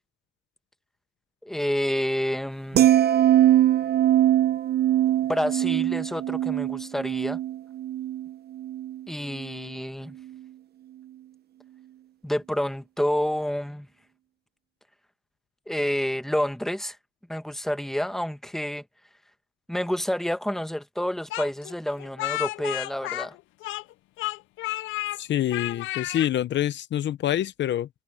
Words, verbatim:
Em, Brasil es otro que me gustaría. Y de pronto eh, Londres me gustaría, aunque me gustaría conocer todos los países de la Unión Europea, la verdad. Sí, pues sí, Londres no es un país, pero